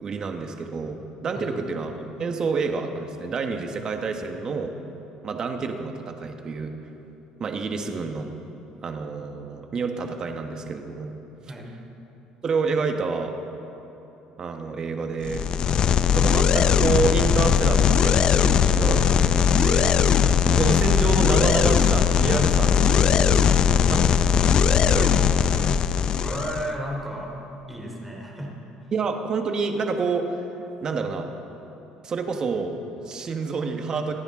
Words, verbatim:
売りなんですけど、ダンケルクっていうのは戦争映画なんですね。第二次世界大戦の、まあ、ダンケルクの戦いという、まあ、イギリス軍の、あのー、による戦いなんですけれども、はい、それを描いたあの映画で、ちょっと全くこうインターステラーとかこの戦場の生々しさ、リアルさ、なんかいいですね。いや本当になんかこうなんだろうな、それこそ心臓にハート